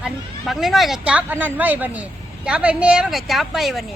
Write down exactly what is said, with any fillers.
อันบักน้อยๆก็จับอันนั้นไว้บัดนี้จับไปแม่มันก็จับไปบัดนี้